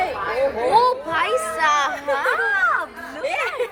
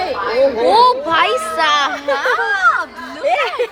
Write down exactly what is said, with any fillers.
ओ भाई साहब